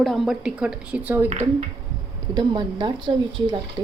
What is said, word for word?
थोडं आंबट तिखट अशी चव एकदम एकदम भन्नाट चवीची लागते.